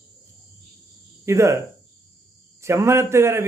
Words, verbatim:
ഇത് ചെമ്മനത്തുകര